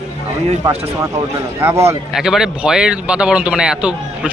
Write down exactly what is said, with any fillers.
আমি ওই পাঁচটার সময় খবর পেলাম। হ্যাঁ বল। একেবারে ভয়ের বাতাবরণ তো, মানে এত